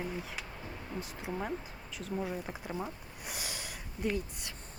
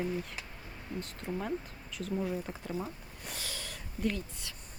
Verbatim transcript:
Мій інструмент, чи зможу я так тримати. Дивіться,